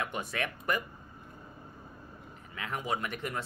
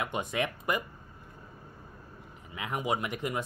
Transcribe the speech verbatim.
แล้วกดเซฟปุ๊บเห็นไหมข้างบนมันจะขึ้นว่า